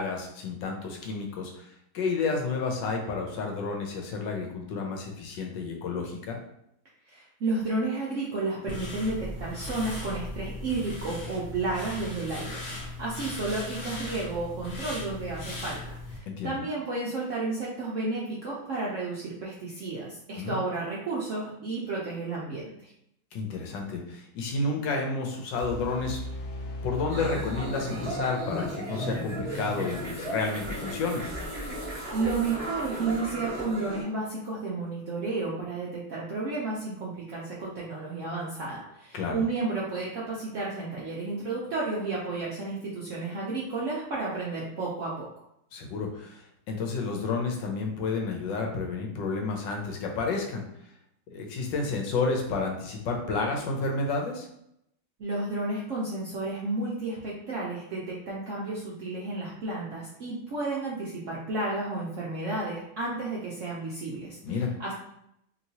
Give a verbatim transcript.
sin tantos químicos. ¿Qué ideas nuevas hay para usar drones y hacer la agricultura más eficiente y ecológica? Los drones agrícolas permiten detectar zonas con estrés hídrico o plagas desde el aire. Así solo aplicas riego o control donde hace falta. Entiendo. También pueden soltar insectos benéficos para reducir pesticidas. Esto Ujú. ahorra recursos y protege el ambiente. Qué interesante. Y si nunca hemos usado drones, ¿por dónde recomiendas empezar para que no sea complicado y que realmente funcione? Lo mejor es iniciar con drones básicos de monitoreo para detectar problemas sin complicarse con tecnología avanzada. Un Claro. miembro puede capacitarse en talleres introductorios y apoyarse en instituciones agrícolas para aprender poco a poco. Seguro. Entonces los drones también pueden ayudar a prevenir problemas antes que aparezcan. ¿Existen sensores para anticipar plagas o enfermedades? Los drones con sensores multiespectrales detectan cambios sutiles en las plantas y pueden anticipar plagas o enfermedades antes de que sean visibles. Mira.